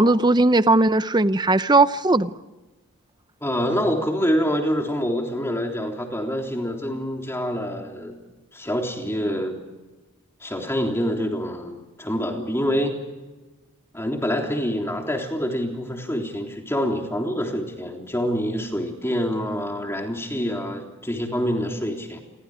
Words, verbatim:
的租金那方面的税你还是要付的嘛。呃，那我可不可以认为，就是从某个层面来讲，它短暂性的增加了小企业、小餐饮店的这种成本？因为，呃，你本来可以拿代收的这一部分税钱去交你房租的税钱，交你水电啊、燃气啊这些方面的税钱，